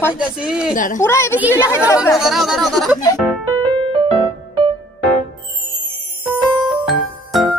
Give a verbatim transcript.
पूरा एबीसी